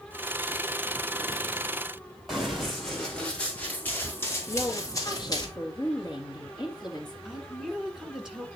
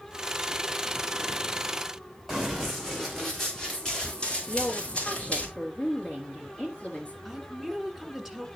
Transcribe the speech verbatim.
Your passion for ruling, influence, I've merely come to tell